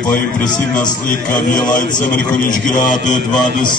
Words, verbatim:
Prosím na slika, Bělajce, Mrchoničgrad, dvacet